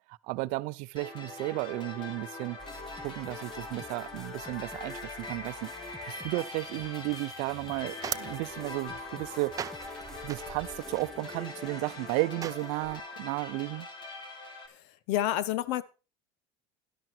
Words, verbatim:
Aber da muss ich vielleicht für mich selber irgendwie 'n bisschen gucken, dass ich das besser 'n bisschen besser einschätzen kann. Weiß nicht, hast du da vielleicht irgendwie 'ne Idee, wie ich da noch mal 'n bisschen mehr so gewisse Distanz dazu aufbauen kann zu den Sachen, weil die mir so nah nahe liegen? Ja, also noch mal